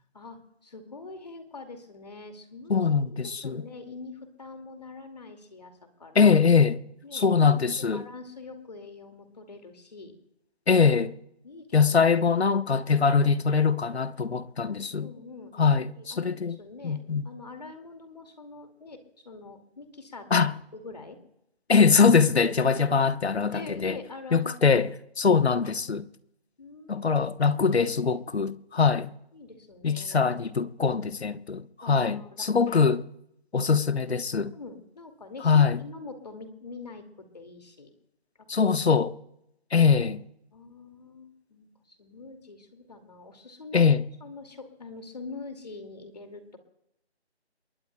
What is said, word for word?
あ、すごい変化ですね。スムーそうなんでちょっとす。ね、胃に負担もならないし、朝かええら。ええ、ね、そうなんでで、バす。ランスよく栄養も取れるし。ええ、いいで野すね。菜もなんか手軽に摂れるかなと思ったんです。うんうん。はい、そあれでれですね、うんうん。あの、洗い物もその、ね、その、ミキサーとかあ。拭くぐらい？ええ、そうですね、ジャバジャバって洗うだけええええ、で良く洗うだけで。てそうなんです。うーだからん。楽ですごく、はい。いいですミキサーね。にぶっこんで全部、はい。ああ、すご楽。くお勧めです。うん、なんかね、火はい。の火の元み見ないくていいし、楽そうですね。そう。ええ。ああ、なんかスムージー、そうだな、おすすめのええ。そのしょあの、スムージーに入れると